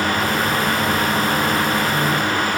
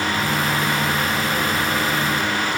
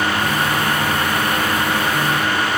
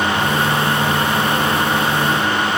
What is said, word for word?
(no speech)